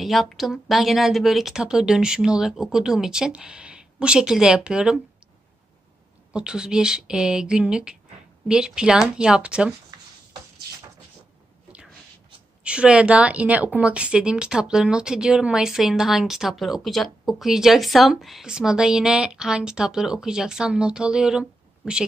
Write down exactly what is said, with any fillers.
yaptım. Ben genelde böyle kitapları dönüşümlü olarak okuduğum için bu şekilde yapıyorum. otuz bir e, günlük bir plan yaptım. Şuraya da yine okumak istediğim kitapları not ediyorum. Mayıs ayında hangi kitapları okuyacak, okuyacaksam. Kısma da yine hangi kitapları okuyacaksam not alıyorum. Bu şekilde.